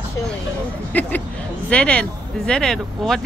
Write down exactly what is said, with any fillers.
Chilling. Zeren, Zeren, what